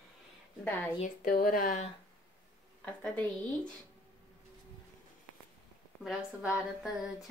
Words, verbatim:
Da, este ora asta de aici. Vreau să vă arăt ce